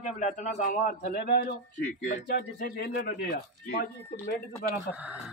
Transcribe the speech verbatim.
जब लेटना गाँव थले बह लो बच्चा जिसे ले ले बजे आ एक मिनट तो बना